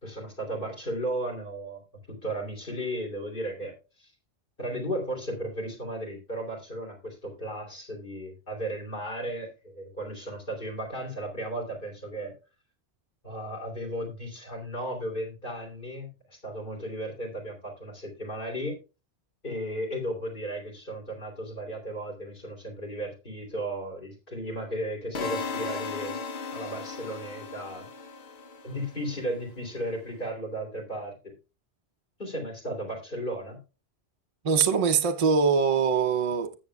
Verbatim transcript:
poi sono stato a Barcellona, ho, ho tuttora amici lì e devo dire che tra le due forse preferisco Madrid, però Barcellona ha questo plus di avere il mare. E quando ci sono stato io in vacanza, la prima volta penso che uh, avevo diciannove o venti anni, è stato molto divertente, abbiamo fatto una settimana lì e, e dopo direi che ci sono tornato svariate volte, mi sono sempre divertito, il clima che, che si respira lì alla Barceloneta, è difficile, è difficile replicarlo da altre parti. Tu sei mai stato a Barcellona? Non sono mai stato